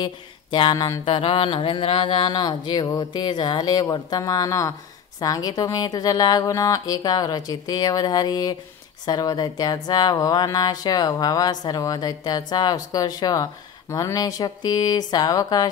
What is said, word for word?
त्यानंतर नरेंद्रराजानं जे होते झाले वर्तमान सांगितो मी तुझं लागून एकाग्र चित्ते अवधारी. सर्व दैत्याचा भवानाश व्हावा सर्व दैत्याचा उत्कर्ष म्हणणे शक्ती सावकाश